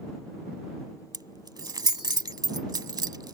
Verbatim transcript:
(no speech)